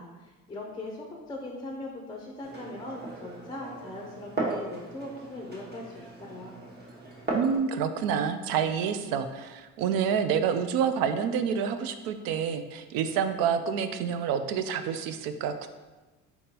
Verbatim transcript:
이렇게 소극적인 참여부터 시작하면 점차 자연스럽게 네트워킹을 이어갈 수 있어요. 음, 그렇구나. 잘 이해했어. 오늘 내가 우주와 관련된 일을 하고 싶을 때 일상과 꿈의 균형을 어떻게 잡을 수 있을까